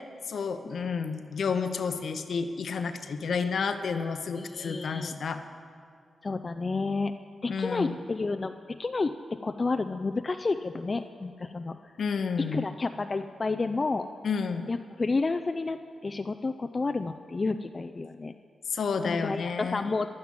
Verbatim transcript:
そう、うん、業務調整していかなくちゃいけないなっていうのはすごく痛感した。そうだね。でうきないってん。いうの、できないって断るの難しいけどね。なんかその、ういくらん。キャパがいっぱいでも、うん。やっぱフリーランスになって仕事を断るのって勇気がいるよね。そのそうだよクライアントさんね。も